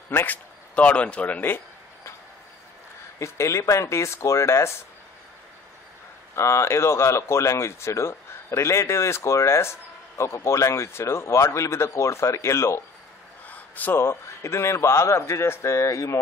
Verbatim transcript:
Next third one చూడండి. If elephant is coded as ఏదో ఒక కోడ్ లాంగ్వేజ్ ఇచ్చాడు, రిలేటివ్ ఈజ్ కోడెడ్ యాజ్ ఒక కోడ్ లాంగ్వేజ్ ఇచ్చాడు, what will be the code for yellow. So ఇది నేను బాగా అబ్జర్వ్ చేస్తే ఈ